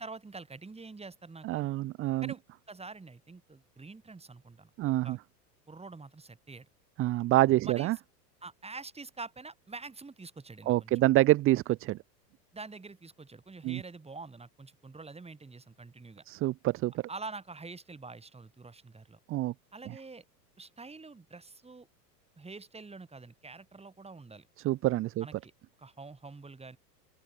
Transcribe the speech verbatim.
తర్వాత ఇంక ఆళ్ళు కటింగ్ చేయి ఏం చేస్తారు నాకు? అవును. కానీ అవును. ఒక్కసారండి ఐ థింక్ 'గ్రీన్ ట్రెండ్స్' అనుకుంటాను. ఒక ఆహా! కుర్రోడు మాత్రం సెట్ అయ్యాడు. ఆ! బా మరి జేసాడా? స్ ఆ! యాస్ టీజ్ కాకపోయినా మాక్సిమం తీసుకొచ్చాడండి ఓకే. కొంచెం. దాని దగ్గరికి తీసుకొచ్చాడు. దాని దగ్గరికి తీసుకొచ్చాడు. కొంచెం హ్మ్. హెయిర్ అది బావుంది. నాకు కొంచెం కొన్ని రోజులు అదే మెయింటైన్ చేశాను కంటిన్యూగా. సూపర్. సూపర్. అలా నాకు ఆ హెయిర్ స్టైల్ బా ఇష్టం 'రుతిక్ రోషన్' గారిలో. ఓకే. అలాగే స్టైలు, డ్రెస్సు, హెయిర్ స్టైల్‌లోనే కాదండి క్యారెక్టర్‌లో కూడా ఉండాలి. సూపర్ అండి. సూపర్. మనకి ఒక హం హంబుల్ గాని